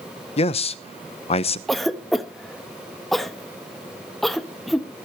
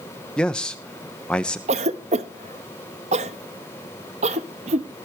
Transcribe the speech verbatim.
Yes, I said.